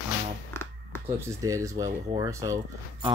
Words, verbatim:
Um, Eclipse is dead as well with horror. So. Um,